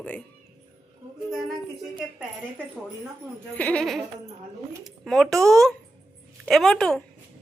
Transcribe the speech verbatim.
गाना किसी के पैरे पे थोड़ी ना पहुंच जाऊंगा तो ना लूंगी। मोटू ए मोटू